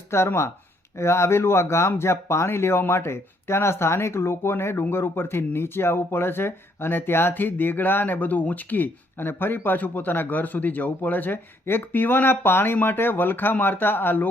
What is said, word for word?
વિસ્તારમાં આવેલું આ ગામ જ્યાં પાણી લેવા માટે ત્યાંના સ્થાનિક લોકોને ડુંગર ઉપરથી નીચે આવવું પડે છે અને ત્યાંથી દેગડા અને બધું ઊંચકી અને ફરી પાછું પોતાના ઘર સુધી જવું પડે છે. એક પીવાના પાણી માટે વલખા મારતા આ લોકો